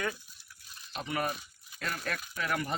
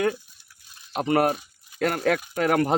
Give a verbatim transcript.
আপনার এরম একটা এরম